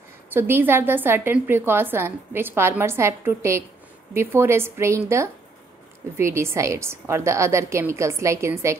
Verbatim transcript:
So these are the certain precautions which farmers have to take before spraying the weedicides or the other chemicals like insect